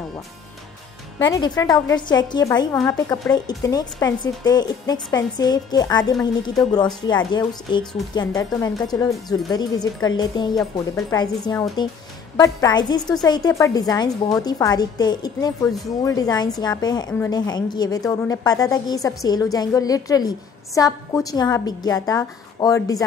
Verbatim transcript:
हुआ। मैंने different outlets check किए भाई, वहाँ पे कपड़े इतने एक्सपेंसिव थे, इतने एक्सपेंसिव कि आधे महीने की तो ग्रॉसरी आ जाए उस एक सूट के अंदर। तो मैंने कहा चलो ज़ुलबरी विज़िट कर लेते हैं, ये अफोर्डेबल प्राइजेस यहाँ होते हैं। बट प्राइजेस तो सही थे पर डिज़ाइंस बहुत ही फारिग थे, इतने फजूल डिज़ाइंस यहाँ पे उन्होंने हैंग किए हुए थे और उन्हें पता था कि ये सब सेल हो जाएंगे और लिटरली सब कुछ यहाँ बिक गया था और डिज़ाइन